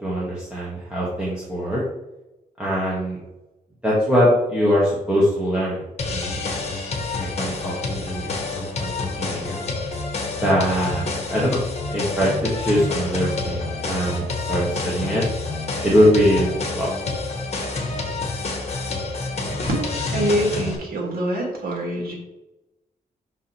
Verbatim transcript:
to understand how things work, and that's what you are supposed to learn. You know, like when talking to some teenagers, that I don't know if I could choose another thing and start studying it, it would be law. And do you think you'll do it, or you